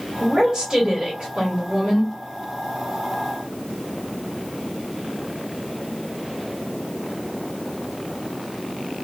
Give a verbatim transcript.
Ritz did it, explained the woman.